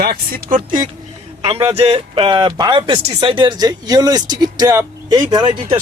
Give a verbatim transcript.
vaccine কর্তৃক আমরা যে বায়োপেস্টিসাইডের যে ইয়েলো স্টিকি ট্র্যাপ এই ভ্যারাইটিটা